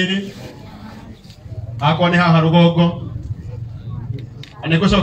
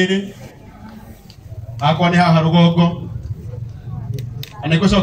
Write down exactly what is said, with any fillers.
akwa ni haha rugongo aneko